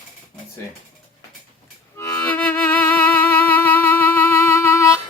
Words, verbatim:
Let's see.